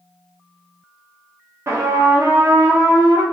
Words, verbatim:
(no speech)